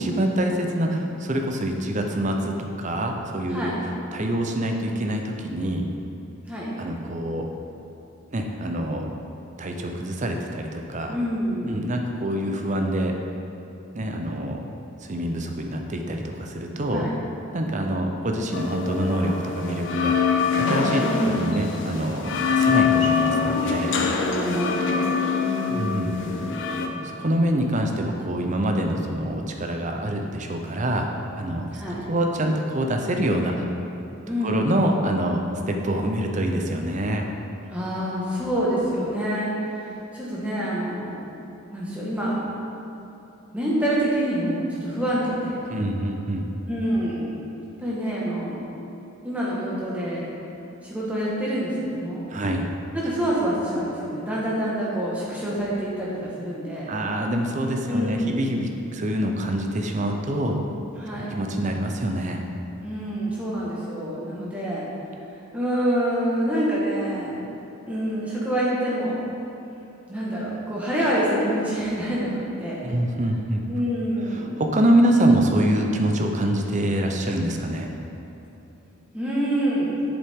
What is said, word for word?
一番大切な、それこそいちがつ末とか、そういうはい。対応しないといけない時に、はい。あの、こう、ね、あの、体調崩されてたりとうか、うん、ん。なんかこういう不安で、ね、あの、睡眠不足になっていたりとかすると、はい。なんかあの、ご自身の本当の能力とか魅力が新しいところにね、あの、出せないと思いますので、うん、そこの面に関してもこう今までのそのお力があるんでしょうから、あの、そはい。こをちゃんとこう出せるようなところうん。の、あの、ステップを踏めるといいですよね。ああ、そうですよね。ちょっとね、あの、なんでしょう、今、メンタル的にもちょっと不安定で、うんうんうん。うん、やっぱりね、あの、今の仕事で仕事をやってるんですけども、はい。なんかそわそわしちゃうんですよね。だんだんだんだんこう縮小されていったりとかするんで。ああ、でもそうですよね。日うん。々日々そういうのを感じてしまうと、はい。そういう気持ちになりますよね。うん、そうなんですよ。なので、うーん、なんかね、うん、職場行っても、なんだろう、こう晴れ晴れする気持ちになれなくっうん、ふんて、うふん。ん。他の皆さんもそういう気持ちを感じてらっしゃるんですかね？うーん。